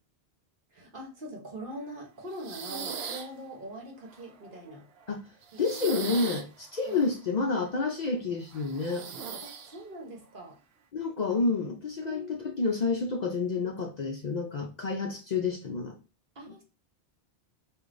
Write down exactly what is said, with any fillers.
あ、そうだ、コロナコロナがちょうど終わりかけみたいな。あ、ですよね。スティーブンスってまだ新しい駅ですよね。そうなんですか。なんか、うん、私が行った時の最初とか全然なかったですよ。なんか開発中でした、まだ。あ、